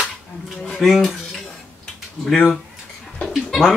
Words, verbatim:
pink, blue. Mommy